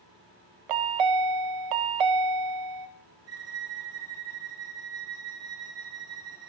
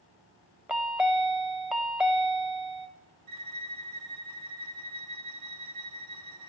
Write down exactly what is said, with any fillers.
(no speech)